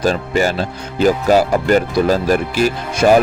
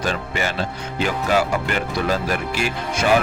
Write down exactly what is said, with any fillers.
యొక్క అభ్యర్థులందరికీ షాల్